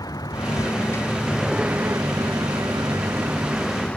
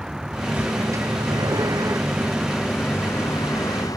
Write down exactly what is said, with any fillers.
(no speech)